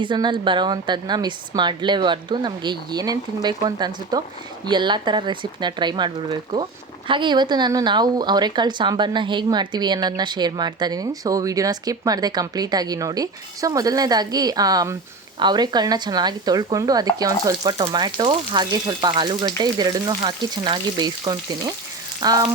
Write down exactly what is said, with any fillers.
ಸೀಸನಲ್ಲಿ ಬರೋ ಅಂಥದ್ದನ್ನ ಮಿಸ್ ಮಾಡಲೇಬಾರ್ದು. ನಮಗೆ ಏನೇನು ತಿನ್ನಬೇಕು ಅಂತ ಅನಿಸುತ್ತೋ ಎಲ್ಲ ಥರ ರೆಸಿಪಿನ ಟ್ರೈ ಮಾಡಿಬಿಡಬೇಕು. ಹಾಗೆ ಇವತ್ತು ನಾನು ನಾವು ಅವರೆಕಾಳು ಸಾಂಬಾರನ್ನ ಹೇಗೆ ಮಾಡ್ತೀವಿ ಅನ್ನೋದನ್ನ ಶೇರ್ ಮಾಡ್ತಾ ಇದ್ದೀನಿ. ಸೊ ವಿಡಿಯೋನ ಸ್ಕಿಪ್ ಮಾಡದೆ ಕಂಪ್ಲೀಟಾಗಿ ನೋಡಿ. ಸೊ ಮೊದಲನೇದಾಗಿ ಅವರೆಕಾಳನ್ನ ಚೆನ್ನಾಗಿ ತೊಳ್ಕೊಂಡು ಅದಕ್ಕೆ ಒಂದು ಸ್ವಲ್ಪ ಟೊಮ್ಯಾಟೊ ಹಾಗೆ ಸ್ವಲ್ಪ ಆಲೂಗಡ್ಡೆ ಇದೆರಡನ್ನೂ ಹಾಕಿ ಚೆನ್ನಾಗಿ ಬೇಯಿಸ್ಕೊಳ್ತೀನಿ.